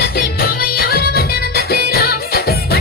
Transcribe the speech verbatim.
(no speech)